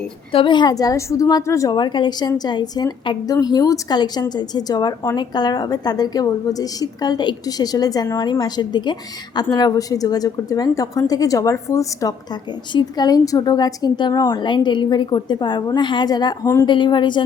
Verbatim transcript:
তবে হ্যাঁ, যারা শুধুমাত্র জবার কালেকশান চাইছেন, একদম হিউজ কালেকশান চাইছে, জবার অনেক কালার হবে, তাদেরকে বলবো যে শীতকালটা একটু শেষ হলে জানুয়ারি মাসের দিকে আপনারা অবশ্যই যোগাযোগ করতে পারেন, তখন থেকে জবার ফুল স্টক থাকে। শীতকালীন ছোটো গাছ কিন্তু আমরা অনলাইন ডেলিভারি করতে পারবো না। হ্যাঁ, যারা হোম ডেলিভারি চান